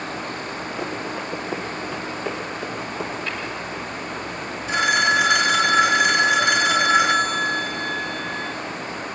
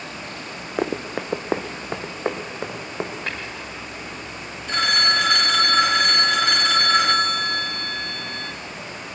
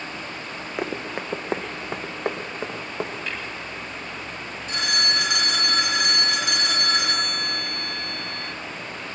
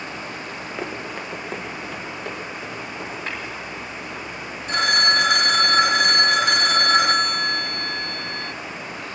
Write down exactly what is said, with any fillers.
(no speech)